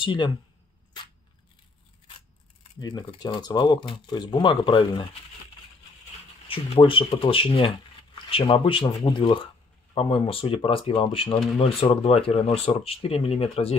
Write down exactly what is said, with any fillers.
тилем. Видно, как тянутся волокна. То есть бумага правильная. Чуть больше по толщине, чем обычно в Гудвиллах. По-моему, судя по распилам, обычно ноль сорок два — ноль сорок четыре миллиметра. Здесь